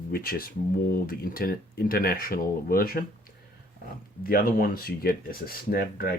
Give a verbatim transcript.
which is more the inter international version. Um, the other ones you get is a Snapdragon